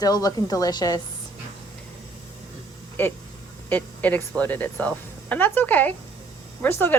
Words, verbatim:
still looking delicious. It, it, it exploded itself. And that's okay. We're still gonna